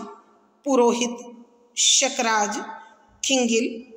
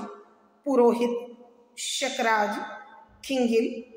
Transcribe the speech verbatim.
Purohit, Shakraj, खिंगिल,